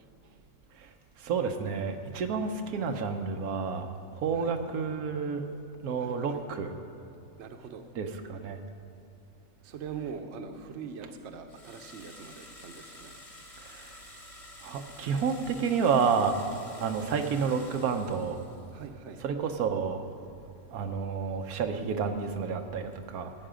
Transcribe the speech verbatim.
そうですね、一番好きなジャンルは邦楽のロックなるほど。ですかね。それはもうあの古いやつから新しいやつまでって感じですかね。は基本的にはあの最近のロックバンド、はいはい。それこそあのオフィシャルヒゲダンディズムであったりだとか、